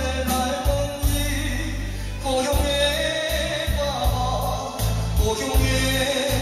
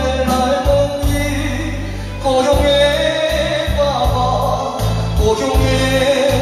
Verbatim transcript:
고용해 봐봐 고용해